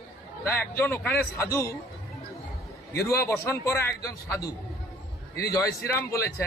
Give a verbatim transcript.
তা একজন ওখানে সাধু, গেরুয়া বসন পরা একজন সাধু, তিনি জয় শ্রীরাম বলেছেন।